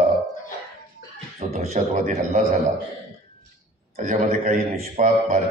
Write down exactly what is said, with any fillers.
जो दहशतवादी हल्ला झाला त्याच्यामध्ये काही निष्पाप भारतीय